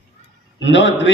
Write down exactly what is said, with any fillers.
No